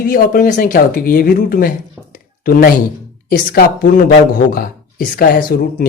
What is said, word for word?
भी अपरिमेय संख्या हो क्योंकि ये भी रूट में है, तो नहीं, इसका पूर्ण वर्ग होगा, इसका है सो रूट